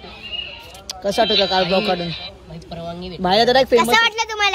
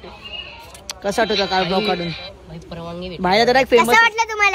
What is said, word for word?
कसा होता काल ब्लॉग काढून परवानगी भाई. दादा फेमस